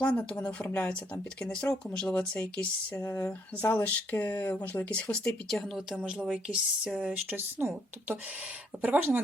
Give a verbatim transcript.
плани, то вони оформляються там під кінець року, можливо, це якісь залишки, можливо, якісь хвости підтягнути, можливо, якісь щось, ну, тобто, переважно